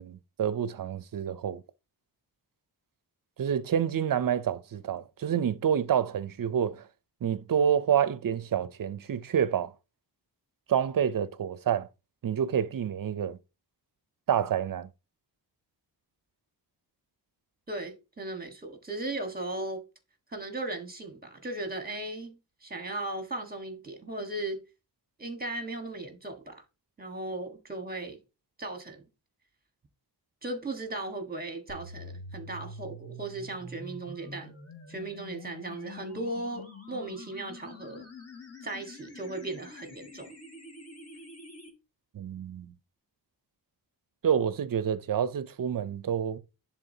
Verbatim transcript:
得不偿失的后果。就是千金难买早知道，就是你多一道程序，或你多花一点小钱去确保装备的妥善，你就可以避免一个大灾难。对，真的没错。只是有时候可能就人性吧，就觉得哎，想要放松一点，或者是应该没有那么严重吧，然后就会造成，就不知道会不会造成很大的后果，或是像《绝命终结战》《绝命终结战》这样子，很多莫名其妙的巧合在一起，就会变得很严重。嗯，对，我是觉得只要是出门都